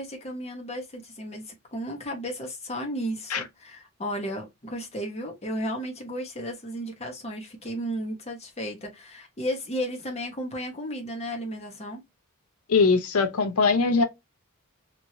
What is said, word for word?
Vai caminhando bastante assim, mas com a cabeça só nisso. Olha, gostei, viu? Eu realmente gostei dessas indicações, fiquei muito satisfeita. E, esse- e eles também acompanham a comida, né? A alimentação. Isso, acompanha já.